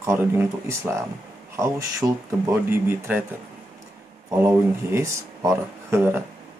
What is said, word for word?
according to Islam, how should the body be treated? Following his or her